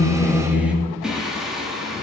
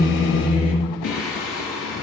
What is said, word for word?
(no speech)